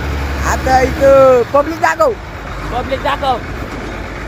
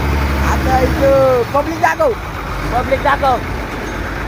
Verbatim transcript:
आता इथं पब्लिक दाखव पब्लिक दाखव